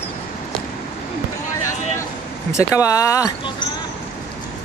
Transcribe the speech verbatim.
唔食㗎嘛？